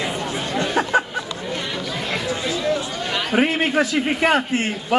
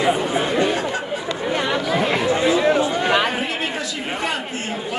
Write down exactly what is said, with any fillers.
Primi classificati.